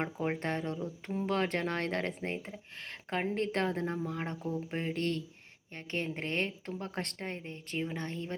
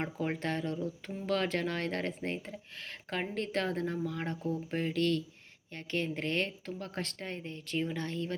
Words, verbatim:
ಮಾಡ್ಕೊಳ್ತಾ ಇರೋರು ತುಂಬ ಜನ ಇದ್ದಾರೆ ಸ್ನೇಹಿತರೆ. ಖಂಡಿತ ಅದನ್ನು ಮಾಡೋಕ್ಕೆ ಹೋಗಬೇಡಿ, ಯಾಕೆಂದರೆ ತುಂಬ ಕಷ್ಟ ಇದೆ ಜೀವನ. ಇವತ್ತು